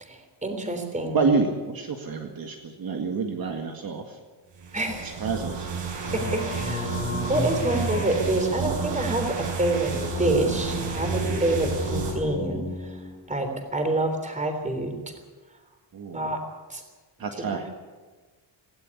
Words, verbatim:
Interesting. What about you? What's your favourite dish? Because you know you're really writing us off. Surprise us. What is my favorite dish? I don't think I have a favorite dish. I have a favorite cuisine. Like, I love Thai food, Ooh. but Pad do Thai. I?